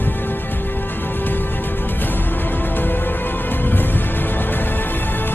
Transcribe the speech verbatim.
(no speech)